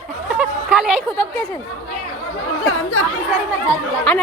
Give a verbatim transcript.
ખાલી આખું તપકે છે ને.